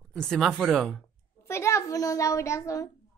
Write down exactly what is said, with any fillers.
Un semáforo. Fuera, no, Laura, son.